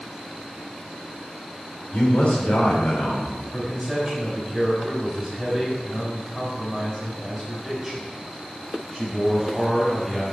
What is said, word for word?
You must die, Manon. Her conception of the character was as heavy and uncompromising as her diction. She bore hard on the